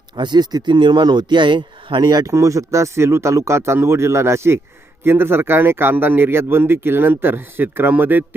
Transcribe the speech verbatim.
अशी स्थिती निर्माण होती आहे। आणि या ठिकाणी बघू शकता सेलू तालुका, चांदवड जिल्हा नाशिक, केंद्र सरकारने कांदा निर्यात बंदी केल्यानंतर शेतकऱ्यांमध्ये